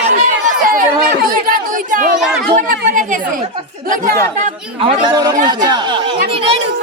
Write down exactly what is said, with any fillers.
আমাদের